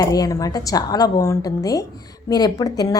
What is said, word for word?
Curry అనమాట. చాలా బాగుంటుంది. మీరు ఎప్పుడు తిన్నా